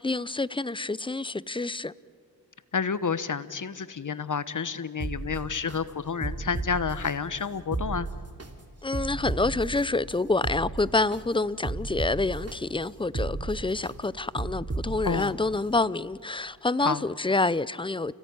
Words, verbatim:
利用碎片的时间学知识。那如果想亲自体验的话，城市里面有没有适合普通人参加的海洋生物活动啊？嗯，很多城市水族馆呀会办互动讲解、喂养体验或者科学小课堂，那普通人啊哦，都能报名。环保组好。织啊也常有